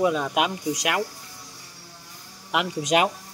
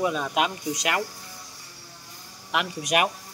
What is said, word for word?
là tám triệu sáu. tám triệu sáu.